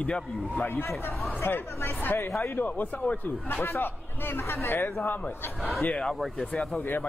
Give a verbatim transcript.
W, like you can't. Hey, hey, how you doing? What's up with you? What's up? Hey, it's Muhammad. Yeah, I work here. See, I told you everybody.